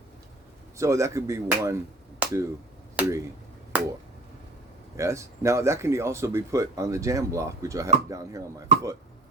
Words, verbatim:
So that could be one, two, three, four. Yes? Now that can also be put on the jam block, which I have down here on my foot.